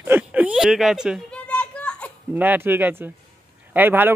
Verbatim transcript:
ঠিক আছে না, ঠিক আছে এই ভালো